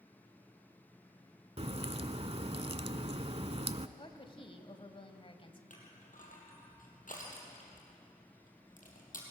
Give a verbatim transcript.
Or could he overruling her against me?